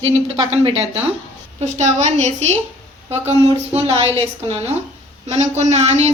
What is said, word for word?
దీన్ని ఇప్పుడు పక్కన పెట్టేద్దాం. ఇప్పుడు స్టవ్ ఆన్ చేసి ఒక మూడు స్పూన్లు ఆయిల్ వేసుకున్నాను. మనం కొన్ని ఆనియన్స్